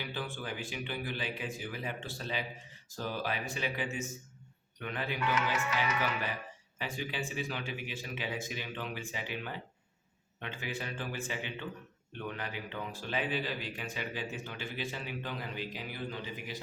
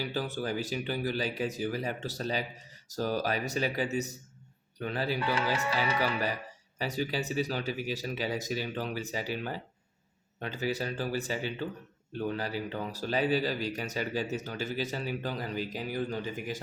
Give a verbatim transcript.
ringtone. So which ringtone you like, guys, you will have to select. So I will select this Luna ringtone, guys, and come back. As you can see, this notification Galaxy ringtone will set in my notification ringtone will set into Luna ringtone. So like that, we can set get this notification ringtone, and we can use notification